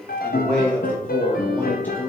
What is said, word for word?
in the way of the poor, wanted to go